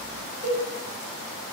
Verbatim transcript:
(no speech)